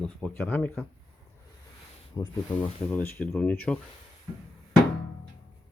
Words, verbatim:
У нас кераміка. Ось тут у нас невеличкий дровничок.